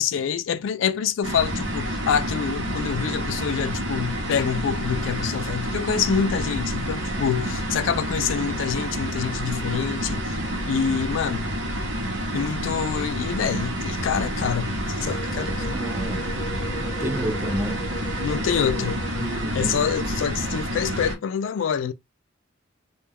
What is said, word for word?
É por, é por isso que eu falo, tipo, ah, aquilo, quando eu vejo a pessoa, eu já, tipo, pega um pouco do que a pessoa faz. Porque eu conheço muita gente, então, tipo, você acaba conhecendo muita gente, muita gente diferente. E, mano, e muito. E, velho, e cara, cara, você sabe que cara é. Tem outra, né? Não tem outra. É só, só que você tem que ficar esperto pra não dar mole, né?